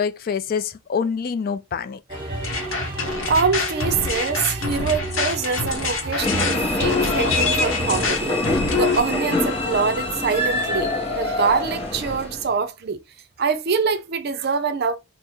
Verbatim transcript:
Heroic faces only no panic. On faces, heroic faces, and occasionally fake headings were common. The onions applauded silently. The garlic cheered softly. I feel like we deserve an